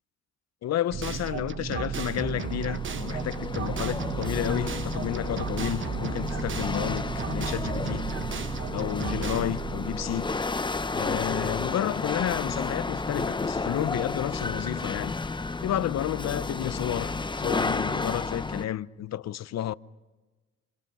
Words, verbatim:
والله بص، مثلا لو انت شغال في مجلة كبيرة ومحتاج تكتب مقالات طويلة قوي تاخد منك وقت طويل، ممكن تستخدم برامج زي شات جي بي تي او جيميناي او ديب سيك. آه، مجرد كلها مسميات مختلفة بس كلهم بيأدوا نفس الوظيفة يعني. في بعض البرامج بقى بتدي صور او مجرد شوية كلام انت بتوصف لها.